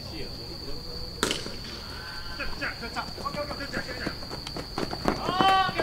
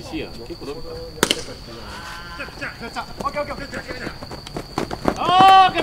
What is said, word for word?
Sì, che pronto?